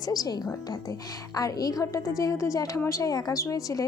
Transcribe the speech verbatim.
সেই ঘরটাতে। আর এই ঘরটাতে যেহেতু জ্যাঠামশাই একা শুয়েছিলেন